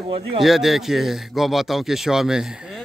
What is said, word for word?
ये देखिए गौ माताओं के शव में